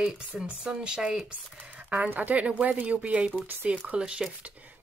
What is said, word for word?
shapes and sun shapes, and I don't know whether you'll be able to see a colour shift